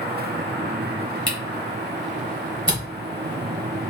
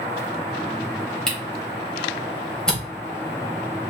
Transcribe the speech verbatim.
(no speech)